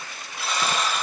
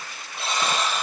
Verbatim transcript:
(no speech)